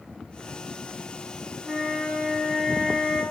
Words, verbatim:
(no speech)